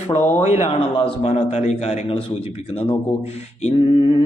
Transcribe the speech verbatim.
ഫ്ലോയിലാണ് അല്ലാഹു സുബ്ഹാനഹു വ തആല ഈ കാര്യങ്ങൾ സൂചിപ്പിക്കുന്നത്. നോക്കൂ, ഇൻ